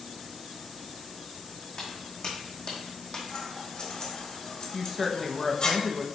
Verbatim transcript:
You certainly were acquainted with